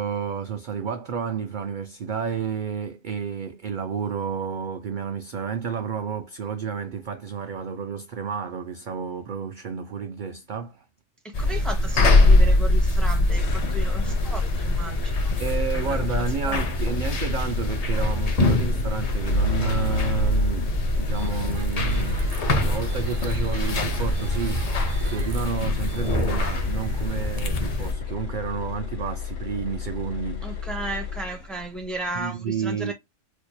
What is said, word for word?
Sono stati quattro anni fra università e, e- e lavoro che mi hanno messo veramente alla prova proprio psicologicamente, infatti sono arrivato proprio stremato, che stavo proprio uscendo fuori di testa. E come hai fatto a sopravvivere con il ristorante? Hai fatto uno sport, immagino. E Per non guarda, neanche, trascorrere. neanche tanto perché eravamo un tipo di ristorante che non, ehm, diciamo, una volta che facevo il rapporto, sì, ti venivano sempre bene, ma non come supposto, che comunque erano antipasti, primi, secondi. Ok, ok, ok, quindi era un ristorante Quindi